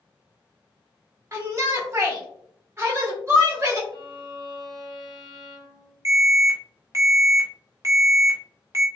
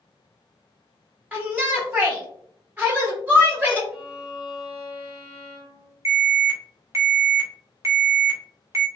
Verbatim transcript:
I'm not afraid. I was born for this.